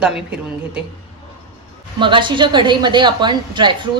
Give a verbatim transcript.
मी फिरवून घेते. मगाशीच्या कढईमध्ये आपण ड्रायफ्रूट